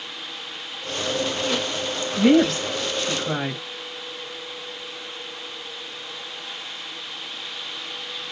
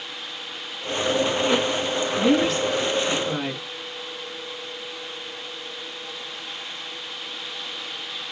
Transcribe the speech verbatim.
"Yes," she cried.